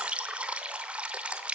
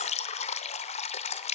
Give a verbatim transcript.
(no speech)